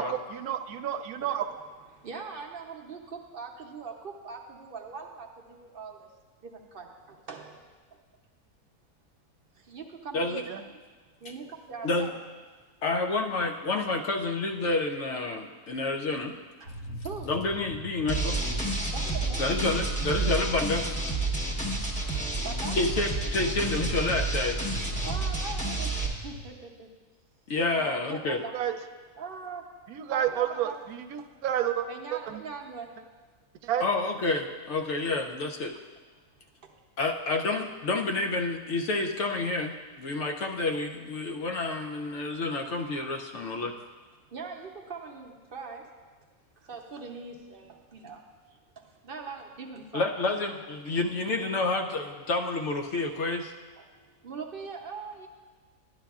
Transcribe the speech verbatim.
You know, you know, you know. Yeah, I know how to do cook. I could do a cook. I could do walwal. I could do all this different kind. You could come Does, here. Yeah. You come down. Does, I have one of my one of my cousins live there in uh, in Arizona. Oh. Don't bring me being a cook. That is all. That is all. Banda. Take take take take them to that side. Yeah. Okay. Do you guys also? Do you guys also? Oh, okay, okay, yeah, that's it. I, I don't, don't believe in. He says he's coming here. We might come there. We, we when I'm in Arizona, I come to your restaurant, or like. Yeah, you can come and try. So Sudanese, and you know, there are a lot of different. La, lazim, you, you need to know how to tamil mulukhiyya, quiz. Mulukhiyya, oh,